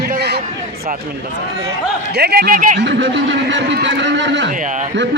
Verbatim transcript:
सात मिनिटाचा घे घे घे घे यार